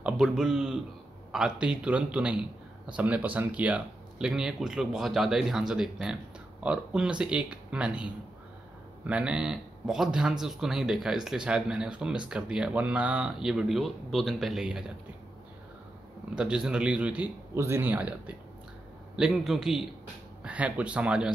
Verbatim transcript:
अब बुलबुल आते ही तुरंत तो नहीं सबने पसंद किया, लेकिन ये कुछ लोग बहुत ज़्यादा ही ध्यान से देखते हैं और उनमें से एक मैं नहीं हूँ। मैंने बहुत ध्यान से उसको नहीं देखा, इसलिए शायद मैंने उसको मिस कर दिया, वरना ये वीडियो दो दिन पहले ही आ जाती, मतलब जिस दिन रिलीज़ हुई थी उस दिन ही आ जाती। लेकिन क्योंकि है कुछ समाज में